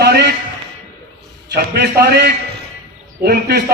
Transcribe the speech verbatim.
तारीख छब्बीस तारीख उनतीस